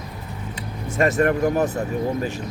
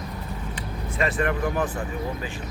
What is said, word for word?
Biz her sene burada mal satıyor on beş yıl.